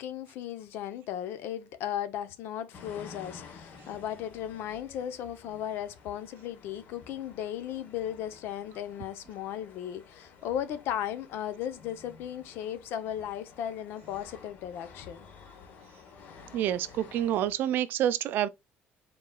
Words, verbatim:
cooking feels gentle, it uh, does not freeze us, uh, but it reminds us of our responsibility. Cooking daily builds the strength in a small way. Over the time, uh, this discipline shapes our lifestyle in a positive direction. Yes, cooking also makes us to